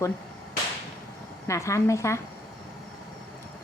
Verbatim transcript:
คนน่าทานไหมคะ